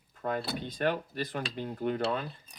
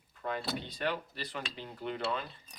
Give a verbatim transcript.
pry the piece out. This one's being glued on.